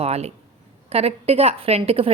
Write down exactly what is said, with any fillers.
కరెక్ట్గా ఫ్రంట్కి